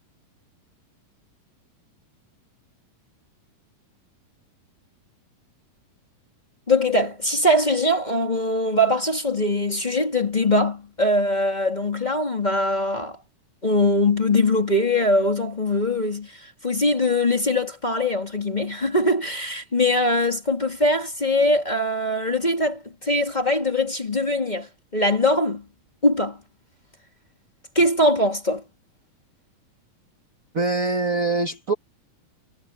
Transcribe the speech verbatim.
Donc, étape. Si ça se dit, on, on va partir sur des sujets de débat. Euh, donc là, on va, on peut développer euh, autant qu'on veut. Il faut essayer de laisser l'autre parler, entre guillemets. Mais euh, ce qu'on peut faire, c'est euh, le téléta- télétravail devrait-il devenir la norme ou pas? Qu'est-ce que t'en penses, toi? Ben, je